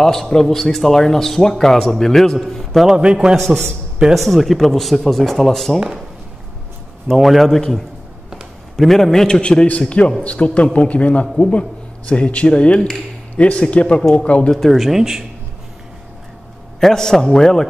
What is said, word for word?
fácil para você instalar na sua casa, beleza? Então ela vem com essas peças aqui para você fazer a instalação. Dá uma olhada aqui. Primeiramente eu tirei isso aqui, ó. Esse aqui é o tampão que vem na cuba. Você retira ele. Esse aqui é para colocar o detergente. Essa arruela